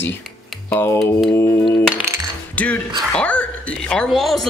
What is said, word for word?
Oh, dude, our our walls